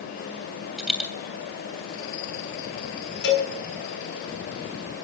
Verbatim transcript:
(no speech)